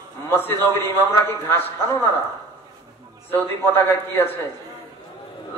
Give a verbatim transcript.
মসজিদ নববীর ইমামরা কি ঘাস খান ওনারা? সৌদি পতাকা কি আছে?